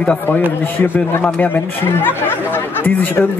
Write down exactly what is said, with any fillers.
wieder freue, wenn ich hier bin, immer mehr Menschen, die sich irgendwie